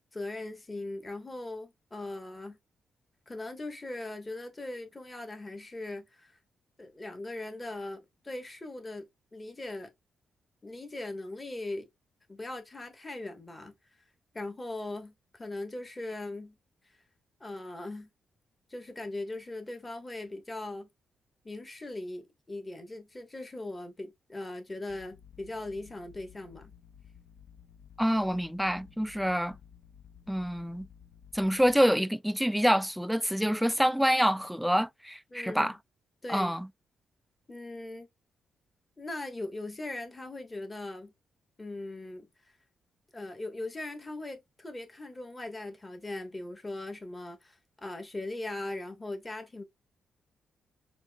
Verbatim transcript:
责任心，然后呃，可能就是觉得最重要的还是呃两个人的对事物的理解理解能力不要差太远吧。然后可能就是呃，就是感觉就是对方会比较明事理一点，这这这是我比呃觉得比较理想的对象吧。啊，我明白，就是，嗯，怎么说，就有一个一句比较俗的词，就是说三观要合，是嗯，吧？对。嗯。嗯，那有有些人他会觉得，嗯，呃，有有些人他会特别看重外在的条件，比如说什么啊、学历啊，然后家庭。